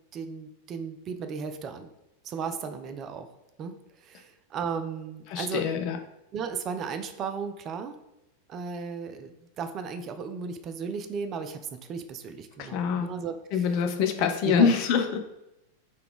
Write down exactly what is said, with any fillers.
den den bieten wir die Hälfte an. So war's dann am Ende auch, ne? Ähm, also, Verstehe, ja. ne, es war 'ne Einsparung, klar. Äh, darf man eigentlich auch irgendwo nicht persönlich nehmen, aber ich habe es natürlich persönlich genommen, ne? Klar, Also, dem würde das nicht passieren.